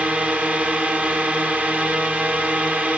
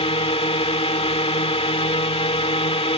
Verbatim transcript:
(no speech)